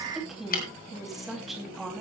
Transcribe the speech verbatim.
The king, it was such an honor